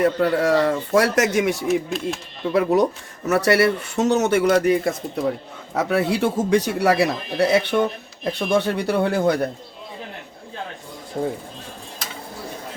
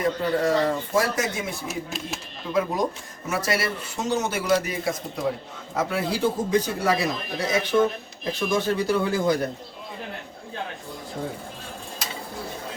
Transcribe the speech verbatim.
আপনার foil pack যে পেপারগুলো আমরা চাইলে সুন্দর মতো এগুলো দিয়ে কাজ করতে পারি। আপনার হিটও খুব বেশি লাগে না, এটা একশো একশো দশের ভিতরে হলে হয়ে যায়।